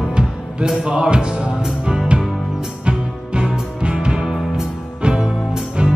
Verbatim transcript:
before it's done.